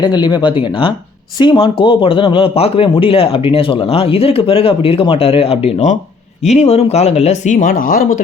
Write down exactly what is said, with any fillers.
இடங்கள்லையுமே பார்த்தீங்கன்னா சீமான் கோவப்படுறதை நம்மளால் பார்க்கவே முடியல அப்படின்னே சொல்லலாம். இதற்கு பிறகு அப்படி இருக்க மாட்டார் அப்படின்னும், இனி வரும் காலங்களில் சீமான் ஆரம்பத்தில்